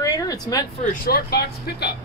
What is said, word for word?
It's meant for a short box pickup.